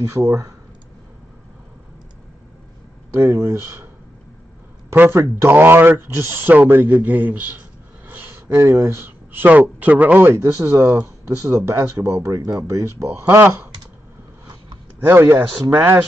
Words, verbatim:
before. Anyways, Perfect Dark, just so many good games. Anyways, so to oh wait, this is a this is a basketball break, not baseball. Huh? Hell yeah, Smash